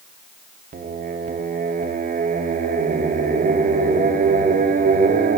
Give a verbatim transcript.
(no speech)